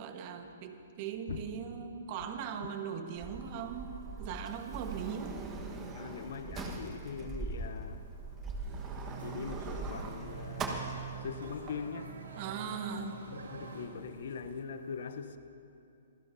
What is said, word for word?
Gọi là cái cái cái quán nào mà nổi tiếng không? Giá nó cũng hợp lý. Nếu mà giá thì em nghĩ sơ sư Bằng Kiên nhé. À. Thì có thể nghĩ là như là Cura Sơ Sư.